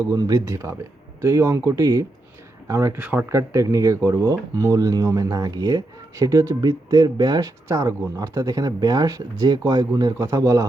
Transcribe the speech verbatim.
গুণ বৃদ্ধি পাবে। তো এই অঙ্কটি আমরা একটু শর্টকাট টেকনিকে করব, মূল নিয়মে না গিয়ে। সেটি হচ্ছে বৃত্তের ব্যাস চার গুণ, অর্থাৎ এখানে ব্যাস যে কয় গুণের কথা বলা